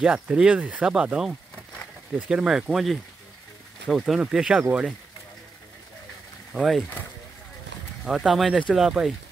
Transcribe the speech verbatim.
Dia treze, sabadão, pesqueiro Marconde soltando peixe agora, hein? Olha aí. Olha o tamanho desse tilápia aí.